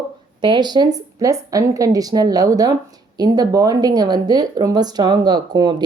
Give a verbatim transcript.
patience plus unconditional love தான் இந்த பாண்டிங்கை வந்து ரொம்ப ஸ்ட்ராங் ஆக்கும் அப்படி